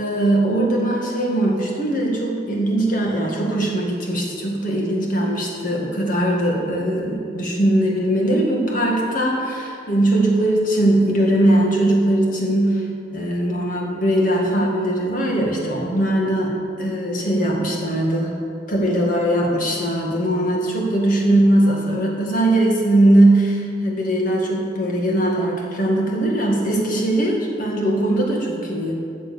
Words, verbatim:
Eee, orada ben şey görmüştüm de çok ilginç gel yani çok hoşuma gitmişti. Çok da ilginç gelmişti. O kadar da eee, düşünülebilmeleri. Bu parkta hani çocuklar için, göremeyen çocuklar için eee, normal Braille alfabeleri var ya işte onlarla eee, şey yapmışlardı. Tabelalar yapmışlardı. Normalde çok da düşünülmez aslında. Ö- Özel gereksinimli e, bireyler çok böyle genelde arka planda kalır ya. Eskişehir bence o konuda da çok iyi.